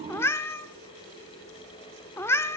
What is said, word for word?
(no speech)